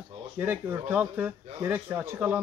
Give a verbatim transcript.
gerek örtü altı, gerekse açık alan